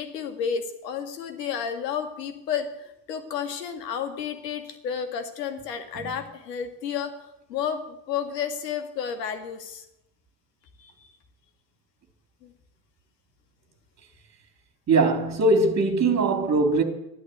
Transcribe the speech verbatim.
creative ways. Also, they allow people to question outdated uh, customs and adapt healthier, more progressive uh, values. Yeah, so speaking of progress,